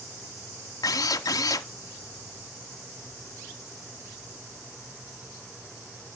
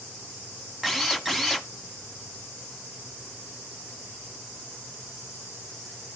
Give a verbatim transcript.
(no speech)